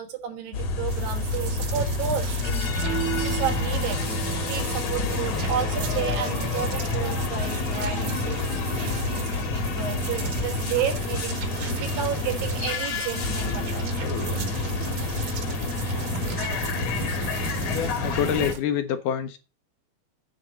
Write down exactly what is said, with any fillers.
Also community programs to support those which are needed. Peer support would also play an important role by providing safe, uh, the safe living without getting any judgment. Yeah, I totally agree with the points